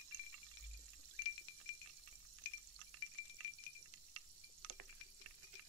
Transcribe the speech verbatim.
(no speech)